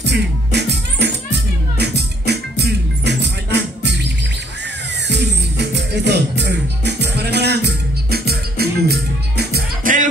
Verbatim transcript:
Esto. Para, para.